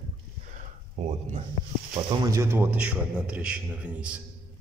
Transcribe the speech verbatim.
Вот. Потом идет вот еще одна трещина вниз.